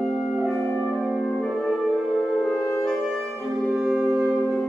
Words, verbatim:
(no speech)